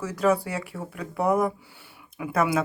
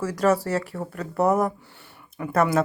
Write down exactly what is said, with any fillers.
відразу як його придбала, там